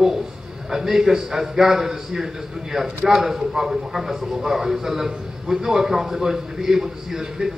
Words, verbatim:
goals and make us as gathered us here in this dunya, regardless of Prophet Muhammad sallallahu alaihi wasallam, with no accountability, to be able to see the